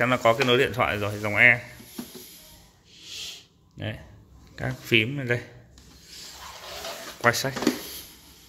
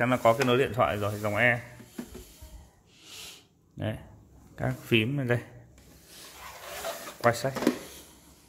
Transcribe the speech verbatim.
Xem là có cái nối điện thoại rồi, dòng E. Đấy, các phím này đây. Quay sách.